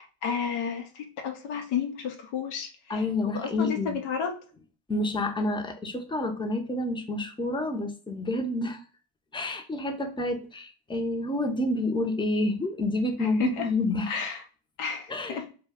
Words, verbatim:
آآ ست أو سبع سنين ما شُفتهوش، هو أيوه أصلًا لسه إيه؟ بيتعرض؟ مش ع أنا شُفته على قناة كده مش مشهورة، بس بجد الحتّة بتاعة آآ هو الدين بيقول إيه؟ دي بتموتني من الضحك.